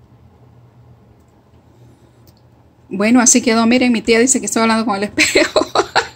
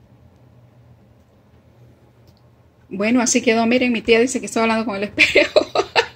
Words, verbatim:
Bueno, así quedó. Miren, mi tía dice que estoy hablando con el espejo.